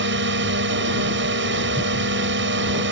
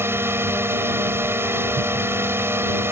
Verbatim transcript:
(no speech)